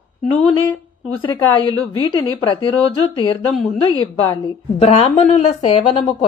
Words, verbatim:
నూనె, ఉసిరికాయలు వీటిని ప్రతిరోజు తీర్థం ముందు ఇవ్వాలి. బ్రాహ్మణుల సేవనము